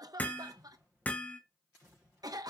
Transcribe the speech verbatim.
(no speech)